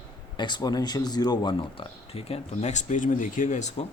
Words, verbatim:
Exponential zero one होता है, ठीक है। तो नेक्स्ट पेज में देखिएगा इसको,